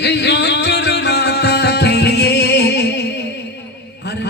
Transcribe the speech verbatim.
এই